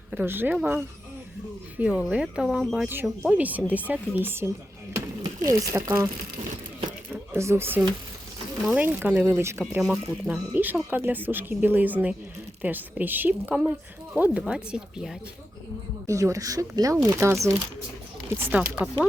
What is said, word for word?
рожева, фіолетова, бачу, по вісімдесят вісім. І ось така зовсім маленька, невеличка прямокутна вішалка для сушки білизни, теж з прищіпками, по двадцять п'ять. Йоршик для унітазу. Підставка пластик.